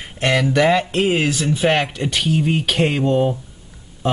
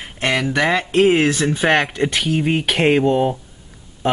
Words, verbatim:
And that is, in fact, a T V cable